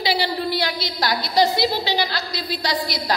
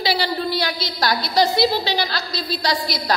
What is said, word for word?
dengan dunia kita, kita sibuk dengan aktivitas kita.